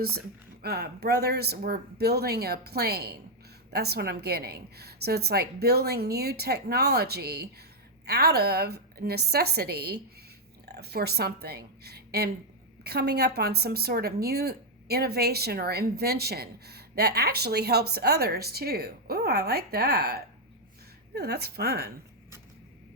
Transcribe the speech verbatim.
Those uh, brothers were building a plane. That's what I'm getting. So it's like building new technology out of necessity for something and coming up on some sort of new innovation or invention that actually helps others too. Oh, I like that. Ooh, that's fun.